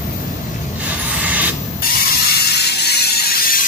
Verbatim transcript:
(no speech)